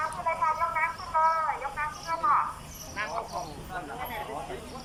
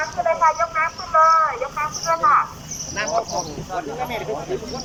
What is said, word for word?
น้ำขึ้นเลยค่ะยกน้ำขึ้นเลยยกน้ำขึ้นเลยค่ะน้ำก็พอวันนี้แม่เดี๋ยว